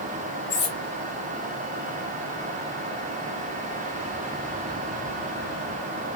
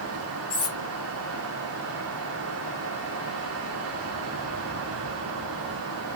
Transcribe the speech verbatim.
(no speech)